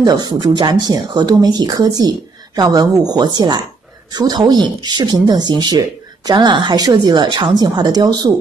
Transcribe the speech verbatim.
的辅助展品和多媒体科技让文物活起来。除投影、视频等形式，展览还设计了场景化的雕塑、